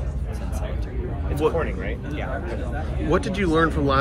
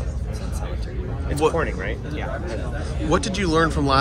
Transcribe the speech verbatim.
It's what, recording, right? Yeah. What did you learn from last